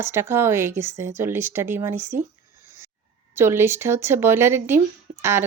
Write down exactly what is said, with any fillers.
পাঁচটা খাওয়া হয়ে গেছে, চল্লিশটা ডিম আনিছি। চল্লিশটা হচ্ছে ব্রয়লারের ডিম আর